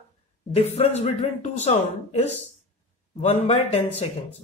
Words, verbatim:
difference between two sound is one by ten seconds.